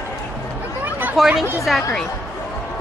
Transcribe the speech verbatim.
According to Zachary.